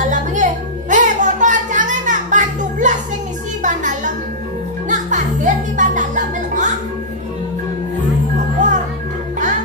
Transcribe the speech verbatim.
Alam nge, eh motor cange nak bantu belas yang isi ban dalam. Nak parkir di ban dalam melengok.